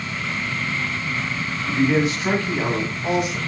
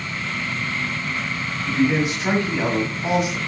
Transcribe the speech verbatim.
You begin striking out also.